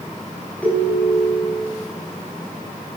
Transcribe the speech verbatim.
(no speech)